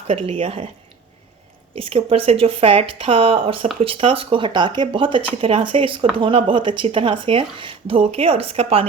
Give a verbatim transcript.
कर लिया है। इसके ऊपर से जो फैट था और सब कुछ था उसको हटा के बहुत अच्छी तरह से इसको धोना बहुत अच्छी तरह से है, धो के और इसका पानी